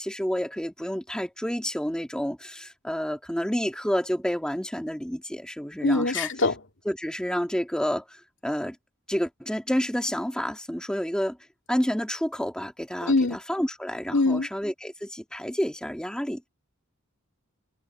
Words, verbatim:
其实我也可以不用太追求那种，呃，可能立刻就被完全地理解，是不是？然后嗯，说是的。就只是让这个呃，这个真真实的想法，怎么说，有一个安全的出口吧，给它给它嗯。放出来，然后嗯。稍微给自己排解一下儿压力。